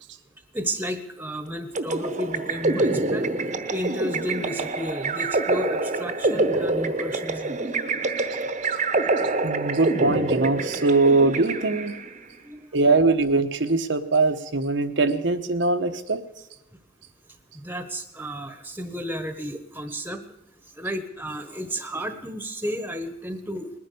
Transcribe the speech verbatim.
It's like uh, when photography became widespread, painters didn't disappear. They explore abstraction and impressionism. Good point, you know. So, do you think A I will eventually surpass human intelligence in all aspects? That's a singularity concept, right? Uh, it's hard to say. I tend to